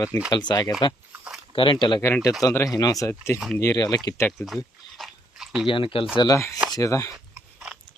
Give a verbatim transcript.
ಇವತ್ತಿನ ಕೆಲಸ ಆಗ್ಯದ. ಕರೆಂಟ್ ಎಲ್ಲ ಕರೆಂಟ್ ಇತ್ತು ಅಂದರೆ ಇನ್ನೊಂದು ಸತಿ ನೀರೆಲ್ಲ ಕಿತ್ತಾಕ್ತಿದ್ವಿ. ಈಗೇನು ಕೆಲಸ ಎಲ್ಲ ಸೀದಾ